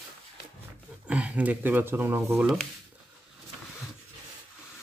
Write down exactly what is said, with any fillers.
দেখতে পাচ্ছ তোমরা অঙ্কগুলো।